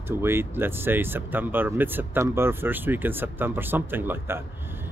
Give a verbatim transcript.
to wait, let's say September, mid-September, first week in September, something like that.